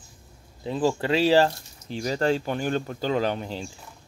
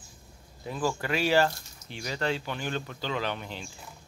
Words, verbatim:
Tengo cría y beta disponible por todos lados, mi gente.